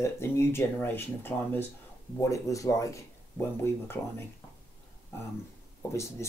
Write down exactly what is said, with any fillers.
the new generation of climbers what it was like when we were climbing. Um, obviously this